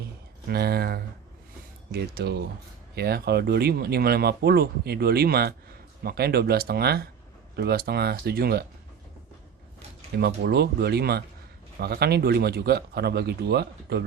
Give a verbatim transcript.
Nah gitu ya. Kalau dua puluh lima, lima ratus lima puluh ini dua puluh lima, makanya dua belas setengah, dua belas setengah, setuju nggak? lima puluh, dua puluh lima, maka kan ini dua puluh lima juga karena bagi dua, dua belas